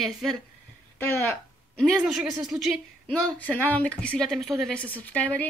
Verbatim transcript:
ефир. Та, не знам што ќе се случи, но се надам дека ќе си гледате ме сто деветдесет сабскрајбери.